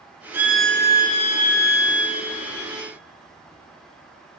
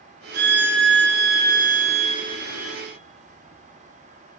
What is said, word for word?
(no speech)